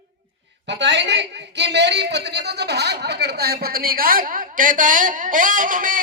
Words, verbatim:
पता ही नहीं कि मेरी पत्नी तो जब हाथ पकड़ता है पत्नी का कहता है ओ मम्मी